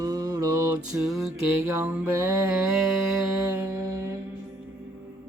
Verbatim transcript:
주로 주께 경배해